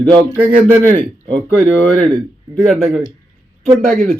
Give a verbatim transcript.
ഇതൊക്കെ ഇങ്ങനെ തന്നെയാണ്, ഒക്കെ ഒരുപോലെയാണ്. ഇത് കണ്ടെങ്കിൽ ഇപ്പം ഉണ്ടാക്കിയിട്ട്